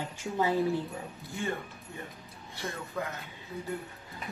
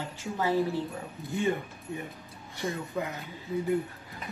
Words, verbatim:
True Miami Negro. Yeah, yeah. Channel five. They do.